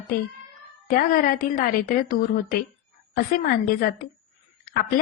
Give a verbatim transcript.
त्या घरातील दारिद्र्य दूर होते असे मानले जाते. आपल्या